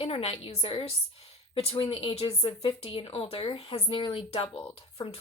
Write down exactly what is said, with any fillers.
internet users between the ages of fifty and older has nearly doubled from